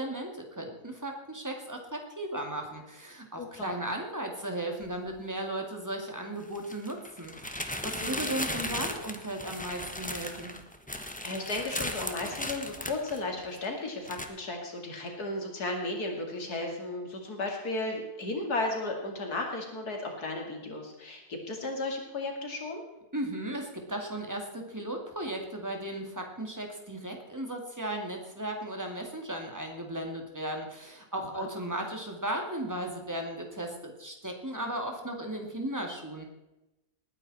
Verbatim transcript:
Elemente könnten Faktenchecks attraktiver machen. Auch kleine Super. Anreize helfen, damit mehr Leute solche Angebote nutzen. Was würde denn in deinem Umfeld am meisten helfen? Ja, ich denke schon, so am meisten würden so kurze, leicht verständliche Faktenchecks so direkt in den sozialen Medien wirklich helfen. So zum Beispiel Hinweise unter Nachrichten oder jetzt auch kleine Videos. Gibt es denn solche Projekte schon? Mhm, es gibt da schon erste Pilotprojekte, bei denen Faktenchecks direkt in sozialen Netzwerken oder Messengern eingeblendet werden. Auch automatische Warnhinweise werden getestet, stecken aber oft noch in den Kinderschuhen.